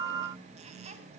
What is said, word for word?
(no speech)